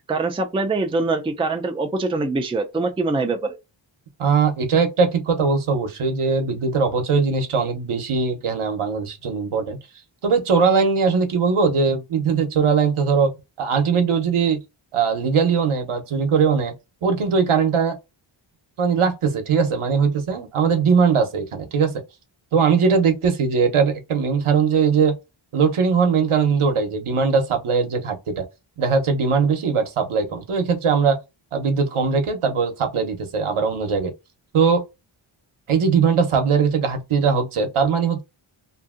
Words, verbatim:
Current supply দেয়, এর জন্য আর কি কারেন্টের অপচয় অনেক বেশি হয়। তোমার কি মনে হয় এই ব্যাপারে? আহ এটা একটা ঠিক কথা বলছো অবশ্যই, যে বিদ্যুতের অপচয় জিনিসটা অনেক বেশি এখানে বাংলাদেশের জন্য ইম্পর্টেন্ট। তবে চোরা লাইন নিয়ে আসলে কি বলবো, যে বিদ্যুতের চোরা লাইন তো ধরো আলটিমেটলি ও যদি লিগালিও নেয় বা চুরি করেও নেয়, ওর কিন্তু ওই কারেন্টটা মানে লাগতেছে, ঠিক আছে, মানে হইতেছে আমাদের ডিমান্ড আছে এখানে, ঠিক আছে। তো আমি যেটা দেখতেছি যে এটার একটা মেইন কারণ, যে এই যে লোডশেডিং হওয়ার মেইন কারণ কিন্তু ওটাই, যে ডিমান্ড আর সাপ্লাইয়ের যে ঘাটতিটা। দেখা যাচ্ছে ডিমান্ড বেশি বাট সাপ্লাই কম, তো এক্ষেত্রে আমরা আহ, বিদ্যুৎ কম রেখে তারপর সাপ্লাই দিতেছে আবার অন্য জায়গায়। তো এই যে ডিমান্ড আর সাপ্লাইয়ের যে ঘাটতিটা হচ্ছে, তার মানে